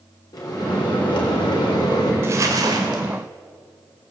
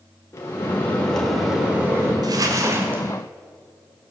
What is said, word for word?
(no speech)